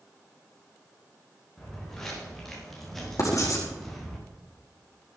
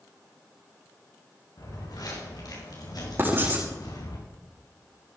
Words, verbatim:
(no speech)